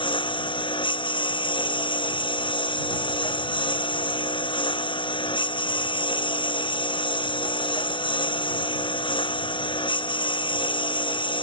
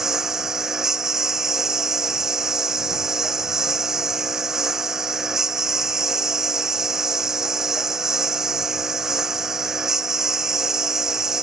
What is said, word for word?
(no speech)